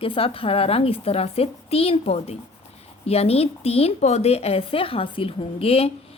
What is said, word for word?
के साथ हरा रंग, इस तरह से तीन पौधे, यानी तीन पौधे ऐसे हासिल होंगे